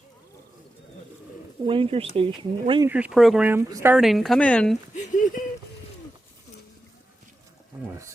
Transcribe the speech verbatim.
Ranger Station. Rangers program starting. Come in.